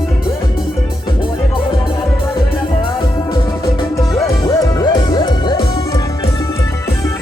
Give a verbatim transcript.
(no speech)